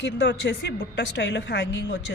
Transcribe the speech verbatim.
కింద వచ్చేసి బుట్ట స్టైల్ ఆఫ్ హ్యాంగింగ్ వచ్చేసి